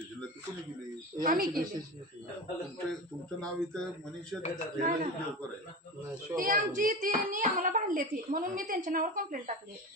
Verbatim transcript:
कोणी केली आम्ही केली. तुमचं नाव इथं मनीषा देवकर आहे. ते आमची त्यांनी आम्हाला भांडले ती म्हणून मी त्यांच्या नावावर कंप्लेंट टाकली.